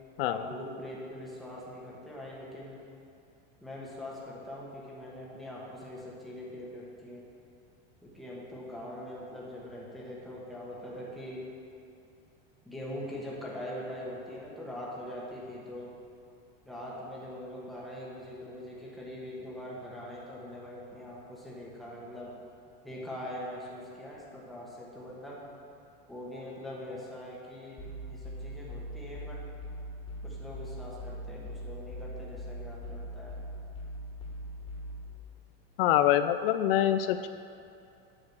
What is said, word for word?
हाँ प्रेत विश्वास नहीं करते भाई, लेकिन मैं विश्वास करता हूँ क्योंकि मैंने अपनी आंखों से ये सब चीज़ें देख रखी हैं। क्योंकि हम तो गांव में मतलब जब रहते थे तो क्या होता था कि गेहूं की जब कटाई वटाई होती है ना तो रात हो जाती थी, तो रात में जब हम लोग बारह एक बजे दो बजे के करीब एक दो बार घर आए तो हमने भाई अपनी आंखों से देखा है, मतलब देखा है, महसूस किया इस प्रकार से। तो मतलब वो भी मतलब ऐसा है कि ये सब चीज़ें होती हैं, बट कुछ लोग विश्वास करते हैं कुछ लोग नहीं करते, जैसा कि आपने बताया। हाँ भाई मतलब मैं इन सब